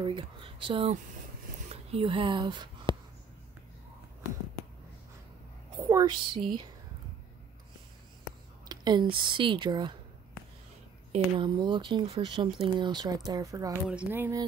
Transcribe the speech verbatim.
There we go. So you have Horsea and Seadra. And I'm looking for something else right there. I forgot what his name is.